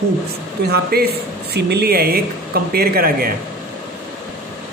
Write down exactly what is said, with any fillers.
तो यहाँ पे सिमिली है, एक कंपेयर करा गया है।